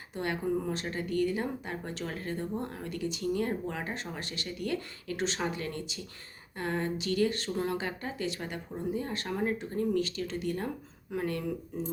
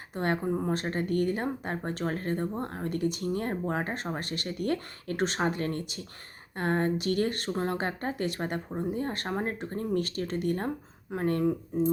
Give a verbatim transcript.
তো এখন মশলাটা দিয়ে দিলাম, তারপর জল ঢেলে দেবো। আর ওইদিকে ঝিঙে আর বড়াটা সবার শেষে দিয়ে একটু সাঁতলে নিচ্ছি। জিরে, শুকনো লঙ্কা একটা, তেজপাতা ফোড়ন দিয়ে আর সামান্য একটুখানি মিষ্টি একটু দিলাম, মানে